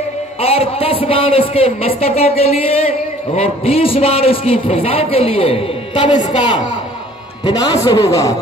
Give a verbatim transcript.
और दस बाण इसके मस्तकों के लिए और बीस बाण इसकी फिजाओं के लिए, तब इसका विनाश होगा।